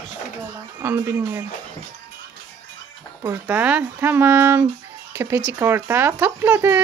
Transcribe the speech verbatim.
Onu bilmiyorum. Burada. Tamam. Köpecik orada topladı.